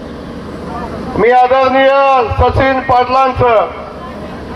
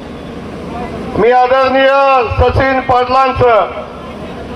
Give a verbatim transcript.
मी आदरणीय सचिन पाटलांचं